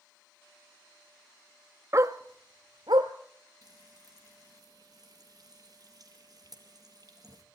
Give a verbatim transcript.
(no speech)